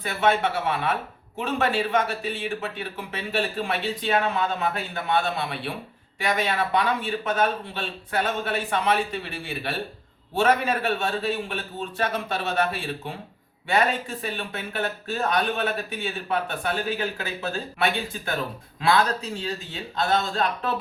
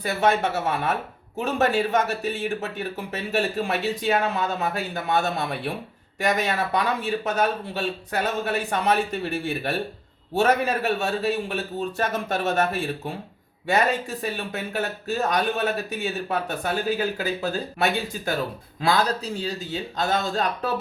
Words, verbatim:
செவ்வாய் பகவானால் குடும்ப நிர்வாகத்தில் ஈடுபட்டிருக்கும் பெண்களுக்கு மகிழ்ச்சியான மாதமாக இந்த மாதம் அமையும். தேவையான பணம் இருப்பதால் உங்கள் செலவுகளை சமாளித்து விடுவீர்கள். உறவினர்கள் வருகை உங்களுக்கு உற்சாகம் தருவதாக இருக்கும். வேலைக்கு செல்லும் பெண்களுக்கு அலுவலகத்தில் எதிர்பார்த்த சலுகைகள் கிடைப்பது மகிழ்ச்சி தரும். மாதத்தின் இறுதியில், அதாவது அக்டோபர்